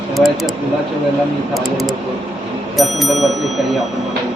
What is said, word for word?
शेवयाच्या फुलाच्या वेळेला मी इथं आलेलो होतो त्या संदर्भातले काही आपण